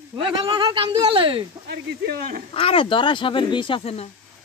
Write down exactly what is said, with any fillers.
ও শালার কাম দিওলে আর কিছু না আরে দরা সাপের বিষ আছে না